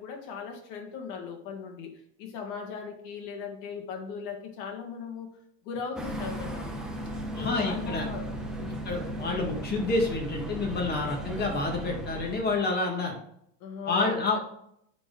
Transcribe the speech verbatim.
కూడా చాలా స్ట్రెంత్ ఉండాలి లోపల నుండి. ఈ సమాజానికి లేదంటే బంధువులకి చాలా మనము గురవుతుంటాం కదా! ఆ! ఇలా ఇక్కడ ఇక్కడ వాళ్ళ ముఖ్యోద్దేశ్యం ఏంటంటే మిమ్మల్ని ఆ రకంగా బాధ పెట్టాలని వాళ్ళు అలా అన్నారు. ఆహా! వాళ్ ఓకే. ఆహ్